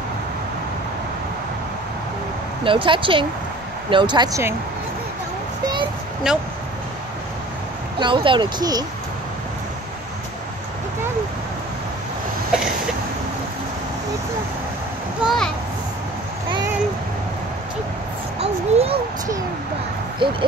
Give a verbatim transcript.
No touching. No touching. Nope. Not without a key. It's a, it's a bus. And it's a wheelchair bus. It is.